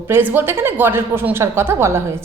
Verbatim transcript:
Praise বলতে এখানে গডের প্রশংসার কথা বলা হয়েছে।